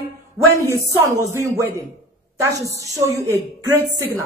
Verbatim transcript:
when his son was doing wedding. That should show you a great signal.